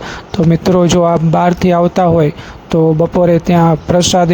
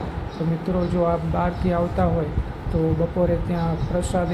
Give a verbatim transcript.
તો મિત્રો જો આપ બહારથી આવતા હોય તો બપોરે ત્યાં પ્રસાદ